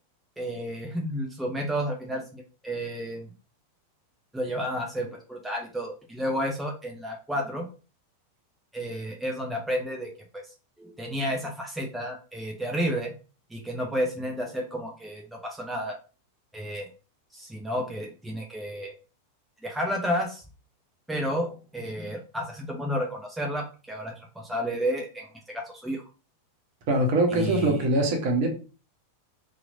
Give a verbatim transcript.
eh, sus métodos al final eh, lo llevaban a ser pues brutal y todo. Y luego eso, en la cuatro eh, es donde aprende de que pues tenía esa faceta eh, terrible y que no puede simplemente hacer como que no pasó nada, eh, sino que tiene que dejarla atrás, pero eh, hasta cierto punto reconocerla, porque ahora es responsable de, en este caso, su hijo. Claro, creo que eso es lo que Y le hace cambiar.